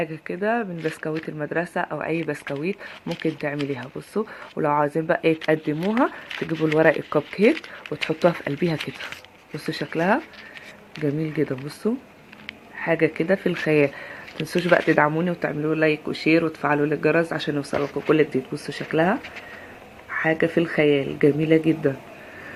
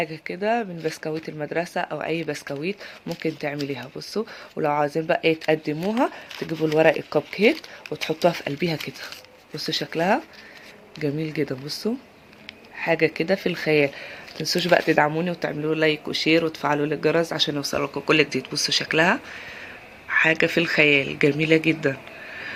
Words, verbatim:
حاجة كده من بسكويت المدرسة او اي بسكويت ممكن تعمليها. بصوا، ولو عايزين بقى ايه تقدموها تجيبوا الورق الكب كيك وتحطوها في قلبها كده. بصوا شكلها جميل جدا. بصوا حاجة كده في الخيال. متنسوش بقى تدعموني وتعملوا لايك وشير وتفعلوا الجرس عشان يوصلكم كل جديد. بصوا شكلها حاجة في الخيال، جميلة جدا.